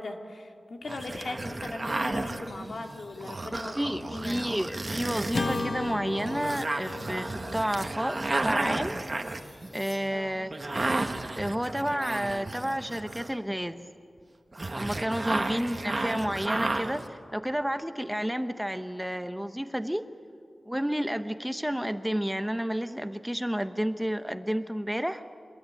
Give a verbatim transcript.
ممكن اقول لك حاجه مثلا مع بعض ولا في في في وظيفة كده معينة في في قطاع خاص قطاع عام. آه، هو تبع تبع شركات الغاز. هما كانوا طالبين فئة معينة كده. لو كده ابعتلك الإعلان بتاع ال- الوظيفة دي واملي الابليكيشن وقدمي. يعني أنا مليت الابليكيشن وقدمت قدمته امبارح